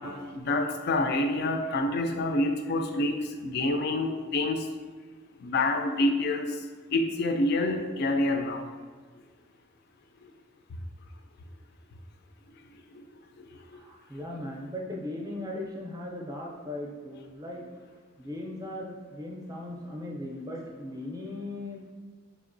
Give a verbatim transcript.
That's the idea. Countries have esports leagues, gaming things, bank details. It's a real career now. Yeah, man. But the gaming addiction has a dark side too. Like games are game sounds amazing, but many